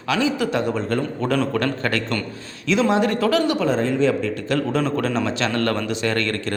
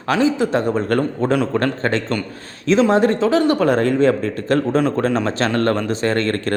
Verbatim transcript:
அனைத்து தகவல்களும் உடனுக்குடன் கிடைக்கும். இது மாதிரி தொடர்ந்து பல ரயில்வே அப்டேட்டுகள் உடனுக்குடன் நம்ம சேனலில் வந்து சேர இருக்கிறது.